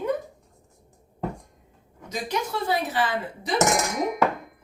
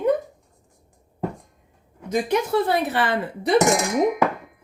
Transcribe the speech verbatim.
de quatre-vingts grammes de beurre mou